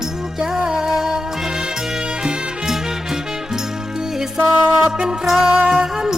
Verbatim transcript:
จ้าที่สอบเป็นพราน